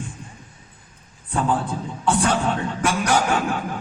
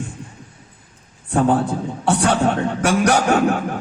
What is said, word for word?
समाज में असाधारण गंगा